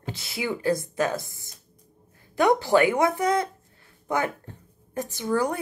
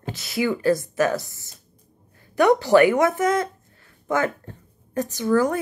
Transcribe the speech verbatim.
cute is this? They'll play with it, but it's really